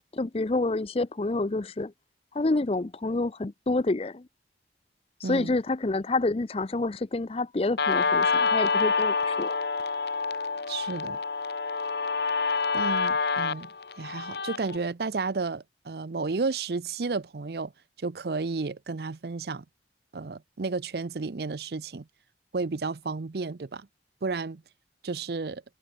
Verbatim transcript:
就比如说我有一些朋友，就是他是那种朋友很多的人，所以就嗯。是他可能他的日常生活是跟他别的朋友分享，他也不会跟我说。是的。但嗯，也还好，就感觉大家的呃，某一个时期的朋友就可以跟他分享，呃，那个圈子里面的事情会比较方便，对吧？不然就是